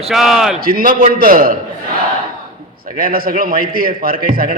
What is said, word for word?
चिन्ह कोणतं? सगळ्यांना सगळं माहिती आहे, फार काही सांगणार